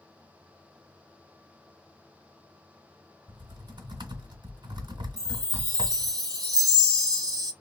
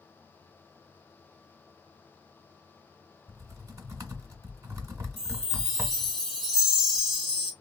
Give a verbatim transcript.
(no speech)